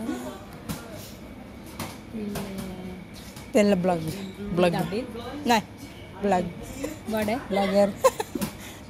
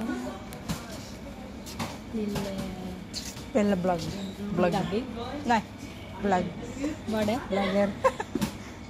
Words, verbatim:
Tên là blog. Blog. Này, blog. Vâng đấy. Blogger.